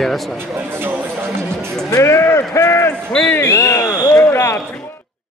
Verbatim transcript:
Yeah, that's right. There, ten, clean. Yeah. Good job.